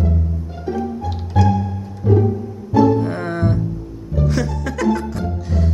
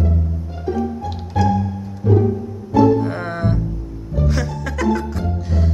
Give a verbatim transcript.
Uh...